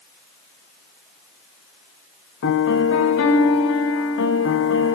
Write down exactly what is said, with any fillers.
(no speech)